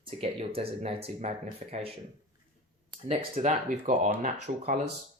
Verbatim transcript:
to get your designated magnification. Next to that, we've got our natural colours.